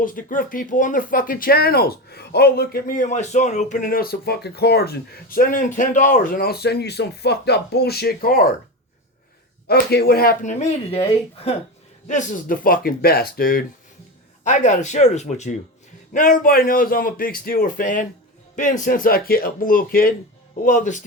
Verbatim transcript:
to grift people on their fucking channels. Oh, look at me and my son opening up some fucking cards and send in ten dollars and I'll send you some fucked up bullshit card. Okay, what happened to me today? This is the fucking best, dude. I gotta share this with you. Now everybody knows I'm a big Steeler fan. Been since I was a little kid. I love the Steelers.